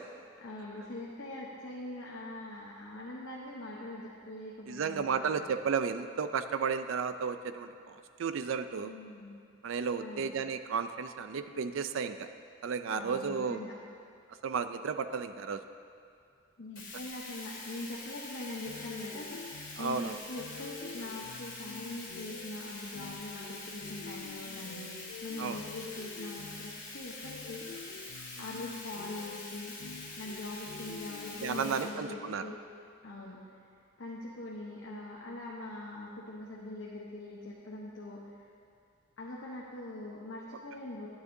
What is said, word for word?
అవును. సెలెక్ట్ అయ్యొచ్చా ఇంగ ఆహ్, ఆనందాన్ని మాటల్లో నిజంగా చెప్పలేకపోతున్నాం. మాటల్లో చెప్పలేము. ఎంతో కష్టపడిన తర్వాత వచ్చేటువంటి పాజిటివ్ రిజల్ట్ హ్మ్. మనలో అవును. ఉత్తేజాన్ని, కాన్ఫిడెన్స్‌ని అన్నిటి పెంచేస్తాయింక. అసలు ఇంక ఆ అవును. రోజు నిజంగా. అసలు మనకు నిద్ర పట్టదింక ఆ రోజు. నిజంగా అసల నేను చెప్పినట్టు ఇప్పుడు నేను చెప్పాను గదా! నేను అవును. ఎక్ ఎక్కడైతే నాకు సహాయం చేసిన అంటే జాబ్‌లో నాకు అప్లికేషన్ టైమ్‌లో గానీ, నేను అవును. ఇంటర్వ్యూకి చేసిన ప్రతి ఒక్కరికి ఆ రోజు కాల్ చేసి, నాకు జాబ్ వచ్చింది కాబట్టి ఈ ఆనందాన్ని మీరని చెప్పి పంచుకున్నారు. అవును. పంచుకొని ఆహ్, అలా మా కుటుంబ సభ్యుల దగ్గరికెళ్ళి చెప్పడంతో అదొక నాకు ఓకే. మర్చిపోలేని రో